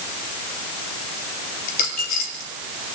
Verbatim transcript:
(no speech)